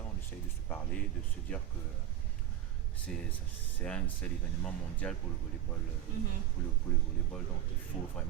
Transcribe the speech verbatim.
On essaye de se parler, de se dire que c'est un seul événement mondial pour le volleyball, mm-hmm. pour le, pour le volleyball, donc il faut vraiment